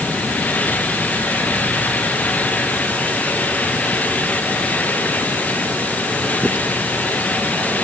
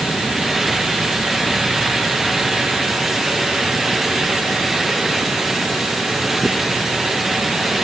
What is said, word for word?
(no speech)